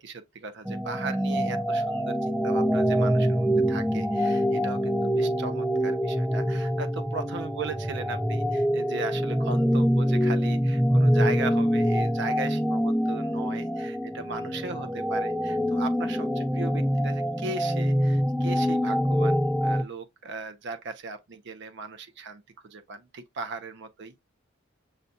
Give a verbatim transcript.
কি সত্যি কথা যে পাহাড় নিয়ে এত সুন্দর চিন্তাভাবনা যে মানুষের মধ্যে থাকে, এটাও কিন্তু বেশ চমৎকার বিষয়টা। আ তো প্রথম এ বলেছিলেন আপনি এ যে আসলে গন্তব্য যে খালি কোন জায়গা হবে, এ জায়গায় সীমাবদ্ধ নয়। এটা মানুষেও হতে পারে। তো আপনার সবচেয়ে প্রিয় ব্যক্তিটা যে কে সে? কে সেই ভাগ্যবান আ লোক আ যার কাছে আপনি গেলে মানসিক শান্তি খুঁজে পান? ঠিক পাহাড়ের মতোই?